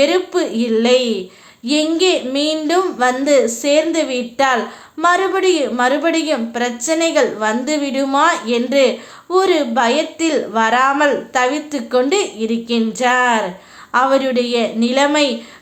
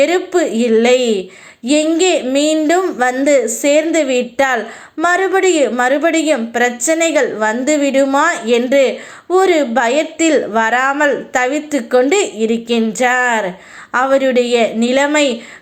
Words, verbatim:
வெறுப்பு இல்லை. எங்கே மீண்டும் வந்து சேர்ந்து விட்டால் மறுபடியும் மறுபடியும் பிரச்சனைகள் வந்து விடுமா என்று ஒரு பயத்தில் வராமல் தவித்து கொண்டு இருக்கின்றார். அவருடைய நிலைமை